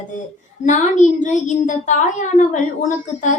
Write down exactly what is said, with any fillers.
நான் இன்று இந்த தாயானவள் உனக்கு தரு